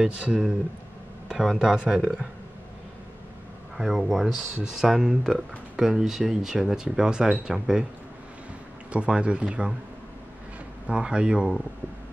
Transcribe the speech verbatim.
这次台湾大赛的，还有玩十三的，跟一些以前的锦标赛奖杯，都放在这个地方。然后还有